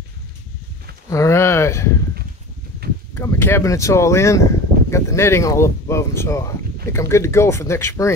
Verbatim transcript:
All right, got my cabinets all in, got the netting all up above them, so I think I'm good to go for next spring.